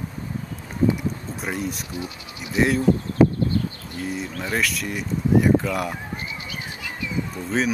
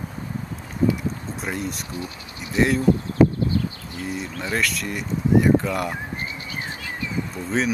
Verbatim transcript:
українську ідею і нарешті яка повинна